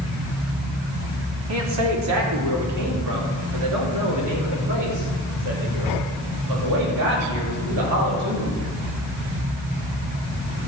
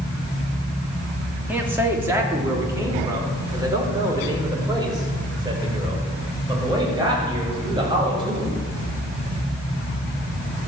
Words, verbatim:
Can't say exactly where we came from, because I don't know the name of the place, said the girl, but the way to get here is through the hollow tube.